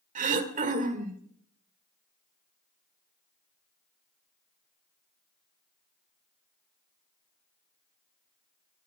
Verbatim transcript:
(no speech)